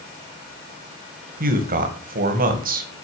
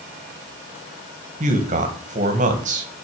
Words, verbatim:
You've got four months.